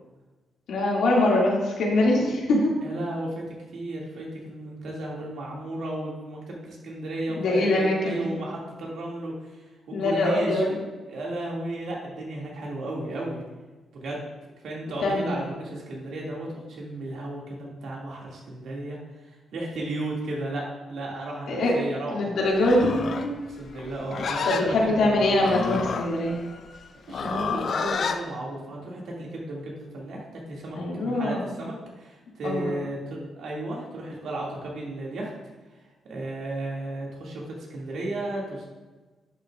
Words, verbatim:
لا ولا مرة رحت اسكندرية. لا هو فايتك كتير، فايتك المنتزه والمعمورة ومكتبة الاسكندرية ده ايه وخالد بن الأماكن القيم دي؟ ومحطة الرمل لا لا قولي والكورنيش. قولي. يا لهوي، لا الدنيا هناك حلوة قوي قوي بجد. كفاية ان انت تقعدي كده على طب كورنيش اسكندرية دوت وتشم الهوا كده بتاع بحر اسكندرية، ريحة اليود كده، لا لا راحة نفسية ايه روعة. للدرجة دي؟ اقسم بالله اه لا طب لا بتحبي تعملي ايه لما تروحي اسكندرية؟ في اول حاجه معروفه هتروحي تاكلي كبده من كبده الفلاح، تاكلي سمك من حلقه ايوه. السمك. ت... الله. تر... ايوه تروحي القلعه وتركبي ال- اليخت. آه... تخشي مكتبه اسكندريه،